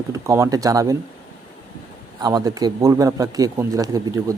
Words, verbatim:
একটু কমেন্টে জানাবেন, আমাদেরকে বলবেন আপনারা কে কোন জেলা থেকে ভিডিও